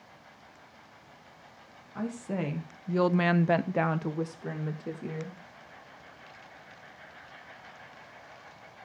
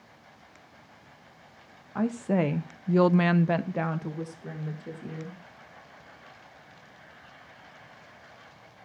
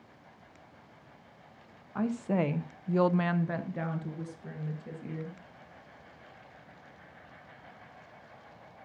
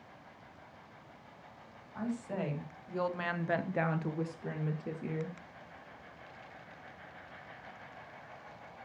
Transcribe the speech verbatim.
I say, the old man bent down to whisper in Mitya's ear.